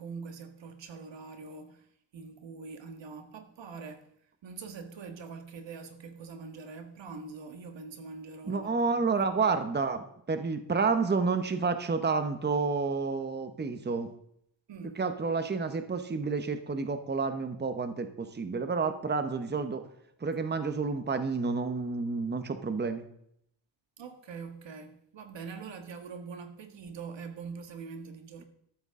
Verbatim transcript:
comunque si approccia l'orario in cui andiamo a pappare. Non so se tu hai già qualche idea su che cosa mangerai a pranzo, io penso mangerò una No, pappa. allora guarda, per il pranzo non ci faccio tanto peso. Più che Mm, altro la cena, se è possibile, cerco di coccolarmi un po' quanto è possibile. Però al pranzo di solito, pure che mangio solo un panino, non, non c'ho problemi. ok, ok, va bene, allora ti auguro buon appetito e buon proseguimento di giornata.